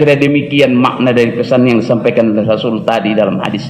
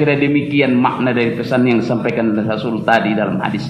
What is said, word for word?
Kira demikian makna dari pesan yang disampaikan Rasul tadi dalam hadis.